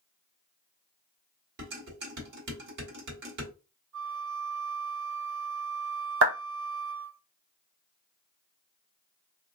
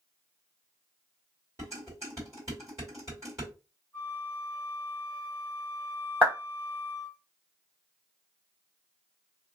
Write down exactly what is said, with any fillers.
(no speech)